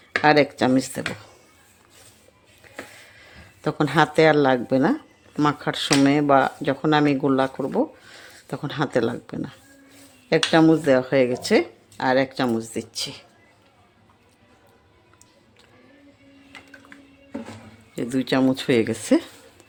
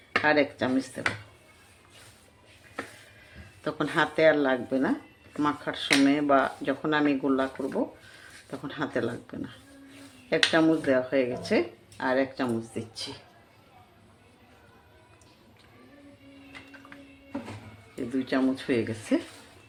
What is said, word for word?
আর এক চামচ দেব, তখন হাতে আর লাগবে না মাখার সময় বা যখন আমি গোলা করব তখন হাতে লাগবে না। এক চামচ দেওয়া হয়ে গেছে, আর এক চামচ দিচ্ছি। এই দুই চামচ হয়ে গেছে।